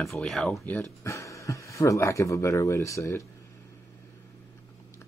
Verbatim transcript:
fully how yet, for lack of a better way to say it.